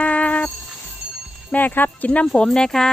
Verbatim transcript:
ครับแม่ครับกินน้ำผมนะคะ